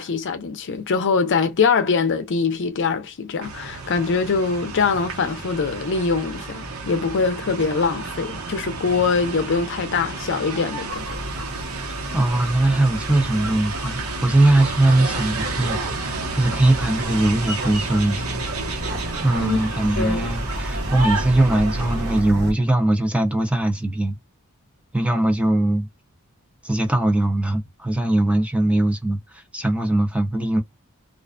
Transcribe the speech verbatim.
批下进去，之后再第二遍的第一批、第二批，这样感觉就这样能反复的利用一下，也不会特别浪费，就是锅也不用太大，小一点的。哦，原来还有这种用法，我现在还从来没想过这个，就是可以把那个油给回收。嗯，感觉我每次用完之后，那个油就要么就再多炸几遍，就要么就直接倒掉了，好像也完全没有什么想过怎么反复利用。